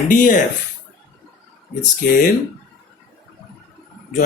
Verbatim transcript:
D F with scale